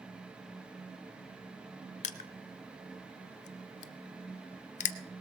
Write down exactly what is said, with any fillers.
(no speech)